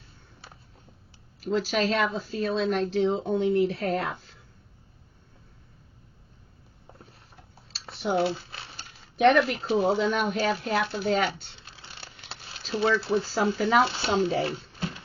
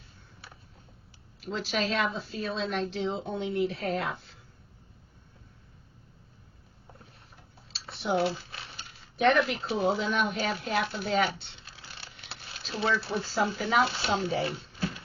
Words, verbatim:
which I have a feeling I do only need half. So that'll be cool. Then I'll have half of that to work with something else someday.